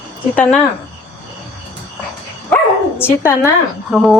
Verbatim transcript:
ชิตานั่งชิตานั่งโอ้โห